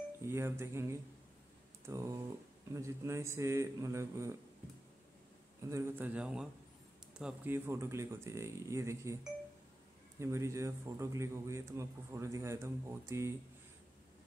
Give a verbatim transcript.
ये आप देखेंगे तो मैं जितना इसे मतलब अंदर को तरफ जाऊँगा तो आपकी ये फ़ोटो क्लिक होती जाएगी। ये देखिए ये मेरी जो है फ़ोटो क्लिक हो गई है। तो मैं आपको फ़ोटो दिखा देता हूँ, बहुत ही